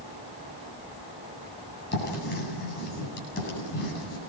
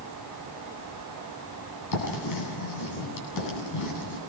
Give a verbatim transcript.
(no speech)